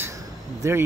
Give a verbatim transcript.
There you